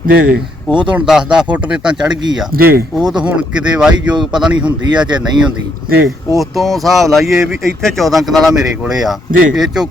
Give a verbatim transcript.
ਜੀ ਜੀ ਉਹ ਤਾਂ ਹੁਣ ਦਸ ਦਸ ਫੁੱਟ ਰੇਤਾਂ ਚੜ ਗਈ ਆ ਜੀ। ਉਹ ਤਾਂ ਹੁਣ ਕਿਤੇ ਵਾਹੀ ਯੋਗ ਪਤਾ ਨਹੀਂ ਹੁੰਦੀ ਆ ਚਾਹੇ ਨਹੀਂ ਹੁੰਦੀ ਜੀ। ਉਸ ਤੋਂ ਹਿਸਾਬ ਲਾਈਏ ਵੀ ਇੱਥੇ ਚੌਦਾਂ ਕਨਾਲਾਂ ਮੇਰੇ ਕੋਲੇ ਆ ਜੀ। ਇਹ ਚੋਂ